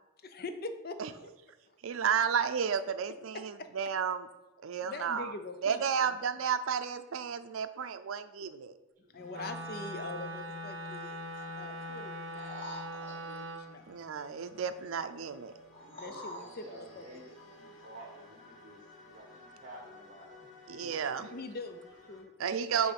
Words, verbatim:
He lied like hell because they seen his damn, hell no. That damn, them damn tight ass pants and that print wasn't giving it. And what I see, uh, yeah, it's definitely not getting it. That shit was typical. Yeah. He do. Uh, he go